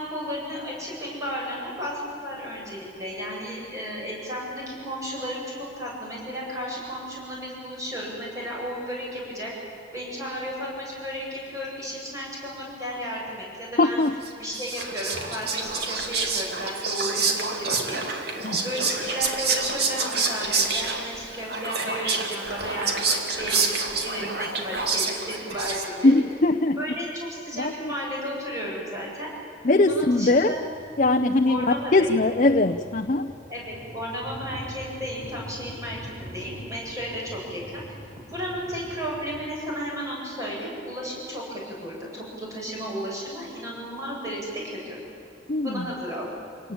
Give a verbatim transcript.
Kollarını açıp ihbarlarına basmalar öncelikle. Yani, eee, etrafındaki komşularım çok tatlı. Mesela karşı komşumla biz buluşuyoruz. Mesela o börek yapacak. Beni çağırıyor, "Fatmacığım börek yapıyorum, işin içinden çıkamadım, gel yardım et." Ya da ben bir şey yapıyorum, kardeşim köfte yapıyorum, ben yoğuruyorum, yapıyorum. Böyle şeylerle uğraşırken bir tane ben köfte öğreneceğim, bana yardım et. Böyle çok sıcak bir mahallede oturuyorum zaten. Onun Neresinde? dışında Yani hani merkez mi? Bornova'dayım. Evet. Hı hı. Evet, Bornova merkezdeyim, tam şehir merkezindeyim. Metroya da çok yakın. Buranın tek problemi ne, sana hemen onu söyleyeyim. Ulaşım çok kötü burada. Toplu taşıma ulaşımı inanılmaz derecede kötü. Buna Hmm. hazır ol.